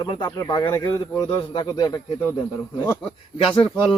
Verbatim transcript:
আপনার বাগানে কেউ যদি পরিদর্শন তাকে একটা খেতেও দেন তার গাছের ফল